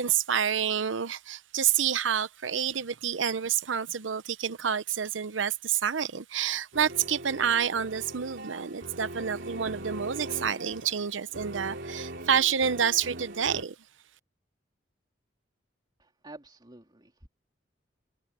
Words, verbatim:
inspiring to see how creativity and responsibility can coexist in dress design. Let's keep an eye on this movement. It's definitely one of the most exciting changes in the fashion industry today. Absolutely.